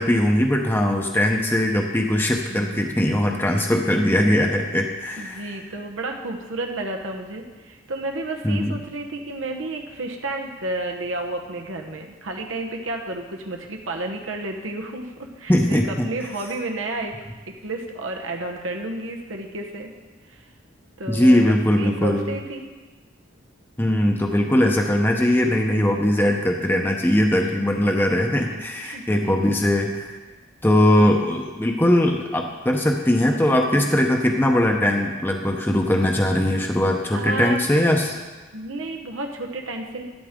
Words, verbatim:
भी होंगी, बट हाँ उस टैंक से गप्पी को शिफ्ट करके कहीं और ट्रांसफर कर दिया गया है। जी, तो बड़ा खूबसूरत लगा था मुझे। तो मैं भी बस यही सोच हम्म। रही थी कि मैं भी एक फिश टैंक ले आऊँ अपने घर में। खाली टाइम पे क्या करूँ, कुछ मछली पालन ही कर लेती हूँ। एक अपनी हॉबी में नया एक एक लिस्ट और ऐड ऑन कर लूँगी इस तरीके से। तो जी बस बिल्कुल यही बिल्कुल। सोच रही थी। हम्म, तो बिल्कुल ऐसा करना चाहिए, नई नई हॉबीज ऐड करते रहना चाहिए ताकि मन लगा रहे एक हॉबी से। तो बिल्कुल आप कर सकती हैं। तो आप किस तरह का, कितना बड़ा टैंक लगभग शुरू करना चाह रही हैं? शुरुआत छोटे टैंक आ, से या? नहीं, बहुत छोटे टाइम से